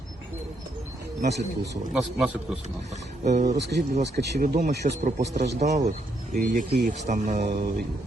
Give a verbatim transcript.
Наслідки усунення. Нас, наслідки усунення, так. Розкажіть, будь ласка, чи відомо щось про постраждалих і який їх стан